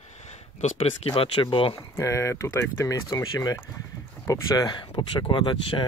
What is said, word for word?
do spryskiwaczy, bo tutaj w tym miejscu musimy poprze, poprzekładać